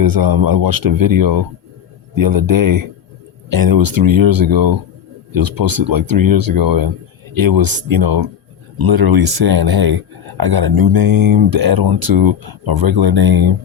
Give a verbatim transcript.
is um, I watched a video the other day, and it was three years ago. It was posted like three years ago, and it was, you know, literally saying, hey, I got a new name to add on to my regular name.